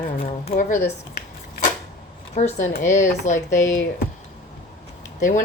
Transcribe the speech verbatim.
I don't know, whoever this person is, like they, they went